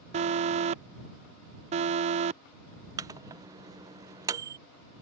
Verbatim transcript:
(no speech)